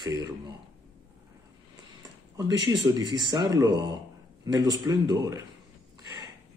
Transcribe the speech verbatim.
fermo. Ho deciso di fissarlo nello splendore.